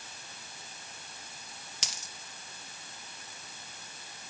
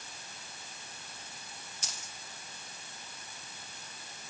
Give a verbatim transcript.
(no speech)